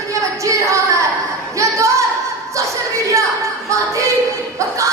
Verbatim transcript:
ये बच्चे रहा है ये दौर सोशल मीडिया बाती